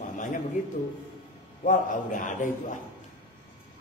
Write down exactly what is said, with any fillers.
Mamanya begitu. Wah, udah ada itu ah.